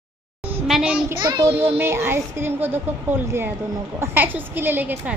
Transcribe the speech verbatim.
मैंने इनकी कटोरियों में आइसक्रीम को देखो खोल दिया है दोनों को। ऐश उसके लिए लेके खा